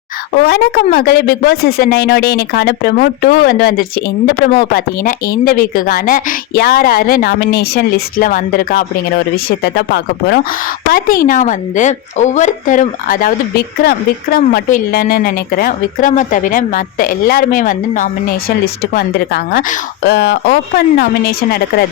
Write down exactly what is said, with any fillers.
வணக்கம் மகளே. Big Boss season நைனோட எனக்கான ப்ரொமோ டூ வந்து வந்துருச்சு. இந்த ப்ரொமோவை பார்த்தீங்கன்னா இந்த வீக்குக்கான யார் யார் நாமினேஷன் லிஸ்ட்டில் வந்திருக்கா அப்படிங்கிற ஒரு விஷயத்தை தான் பார்க்க போகிறோம். பார்த்தீங்கன்னா வந்து ஒவ்வொருத்தரும், அதாவது விக்ரம் விக்ரம் மட்டும் இல்லைன்னு நினைக்கிறேன், விக்ரமை தவிர மற்ற எல்லாருமே வந்து நாமினேஷன் லிஸ்ட்டுக்கு வந்திருக்காங்க. ஓப்பன் நாமினேஷன் நடக்கிறது